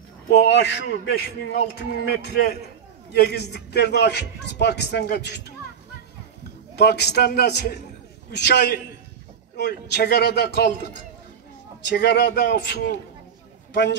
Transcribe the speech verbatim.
O aşı beş bin altı bin metre yegizliklerde aşıp biz Pakistan'a düştük. Pakistan'da üç ay o çegarada kaldık. Çegarada su